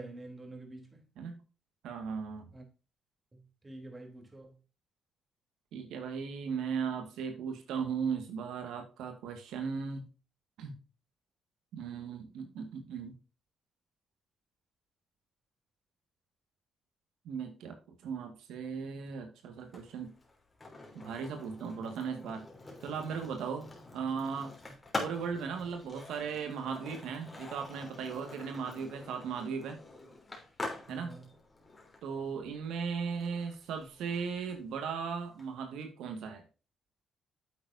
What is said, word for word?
है इन दोनों के बीच में, है ना? हाँ हाँ ठीक है भाई, पूछो। ठीक है भाई, मैं आपसे पूछता हूँ इस बार आपका क्वेश्चन। मैं क्या पूछूं आपसे, अच्छा सा क्वेश्चन, भारी सा पूछता हूँ थोड़ा सा ना इस बार। चलो आप मेरे को बताओ, पूरे वर्ल्ड में ना मतलब बहुत सारे महाद्वीप हैं, ये तो आपने पता ही होगा कितने महाद्वीप है, सात महाद्वीप है है ना? तो इनमें सबसे बड़ा महाद्वीप कौन सा है?